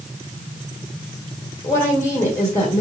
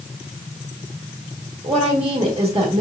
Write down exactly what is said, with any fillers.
What I mean is that